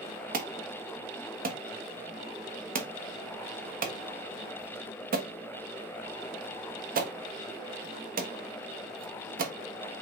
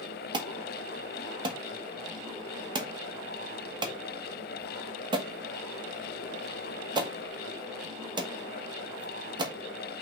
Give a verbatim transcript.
(no speech)